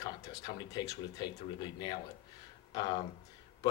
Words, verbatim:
contest. How many takes would it take to really nail it? Um,